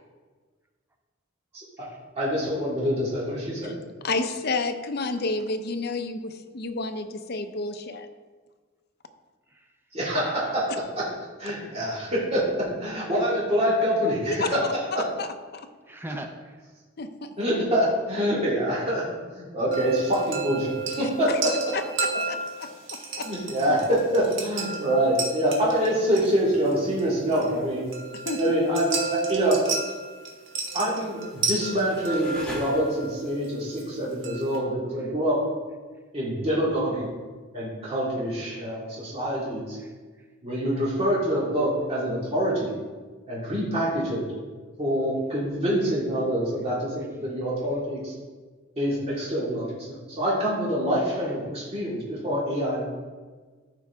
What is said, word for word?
I missed what, what Melinda said. What did she say? I said, come on, David, you know you you wanted to say bullshit. Yeah. Yeah. Well, I'm in polite company. Yeah. Okay, it's fucking bullshit. Yeah. Right. Yeah. I mean, it's like, seriously, on a serious note. I mean, I mean, I'm, you know, I'm dismantling robots since the age of six, seven years old because I grew up in demagogic and cultish uh, societies where you'd refer to a book as an authority and repackage it for convincing others that that is that your authority is, is external out yourself. So I come with a lifetime of experience before A I